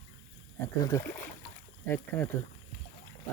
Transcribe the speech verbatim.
এখানে তো এখানে তো